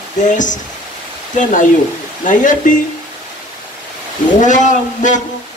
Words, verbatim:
Des tenayo na yebi wa mo